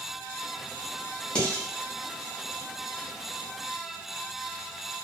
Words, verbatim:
(no speech)